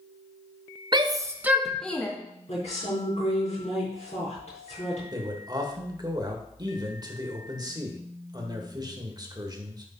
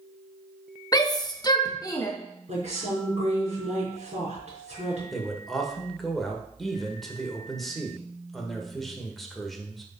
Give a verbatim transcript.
Mister Peanut! Like some brave knight thought thread. They would often go out even to the open sea on their fishing excursions